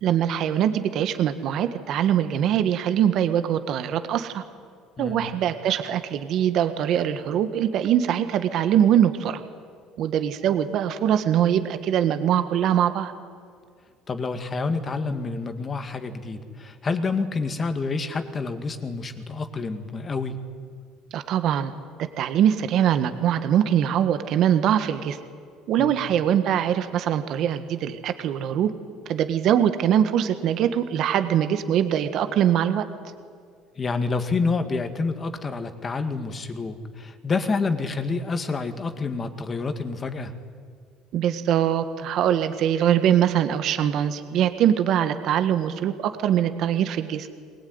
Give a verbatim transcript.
لما الحيوانات دي بتعيش في مجموعات التعلم الجماعي بيخليهم بقى يواجهوا التغيرات أسرع. لو إمم، واحد بقى اكتشف أكل جديد أو طريقة للهروب الباقيين ساعتها بيتعلموا منه بسرعة، وده بيزود بقى فرص إن هو يبقى كده المجموعة كلها مع بعض. طب لو الحيوان اتعلم من المجموعة حاجة جديدة، هل ده ممكن يساعده يعيش حتى لو جسمه مش متأقلم أوي؟ اه طبعا، ده التعليم السريع مع المجموعة ده ممكن يعوض كمان ضعف الجسم. ولو إمم، الحيوان بقى عرف مثلا طريقة جديدة للأكل والهروب فده بيزود كمان فرصة نجاته لحد ما جسمه يبدأ يتأقلم مع الوقت. يعني لو في نوع بيعتمد أكتر على التعلم والسلوك، ده فعلًا بيخليه أسرع يتأقلم مع التغيرات المفاجئة؟ بالضبط، هاقول لك زي الغربان مثلًا أو الشمبانزي، بيعتمدوا بقى على التعلُّم والسلوك أكتر من التغيير في الجسم،